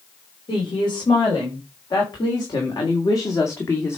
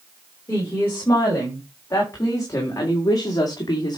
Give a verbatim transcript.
See, he is smiling. That pleased him, and he wishes us to be his